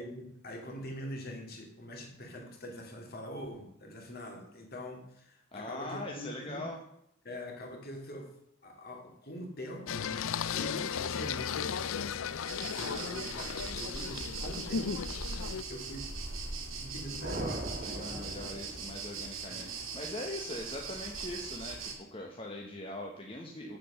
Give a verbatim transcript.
Aí quando tem menos gente, o mestre percebe que tu tá desafinado e fala, ô, tá desafinado. Então, acaba Ah, que, isso é legal. é, acaba que o seu, a- a- com o tempo, assim, não foi só uma com o tempo, eu fui sentindo isso melhor. Levando melhor isso mais organicamente. Mas é isso, é exatamente isso, né? Tipo, o que eu falei de aula, eu peguei uns, vi-